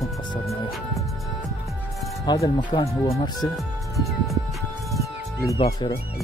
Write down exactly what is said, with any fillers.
فصلنا واحد. هذا المكان هو مرسى للباخرة.